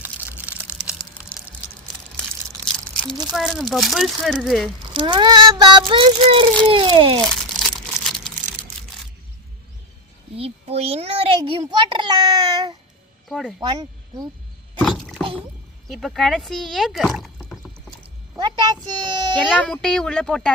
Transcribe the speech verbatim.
இங்க பாருங்க பபிள்ஸ் வருது. ஆ பபிள்ஸ் வருது. இப்போ இன்னொரு எக்கையும் போட்டுறலாம். போடு. One two three. இப்போ கடைசி எக் போட்டாச்சு. எல்லா முட்டையும் உள்ள போட்டா